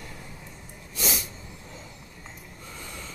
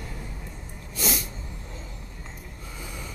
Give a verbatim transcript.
(no speech)